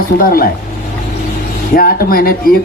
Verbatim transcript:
सुधारलाय. या आठ महिन्यात एक